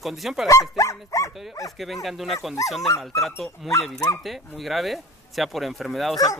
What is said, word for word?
Condición para que estén en este santuario es que vengan de una condición de maltrato muy evidente, muy grave, sea por enfermedad o sea por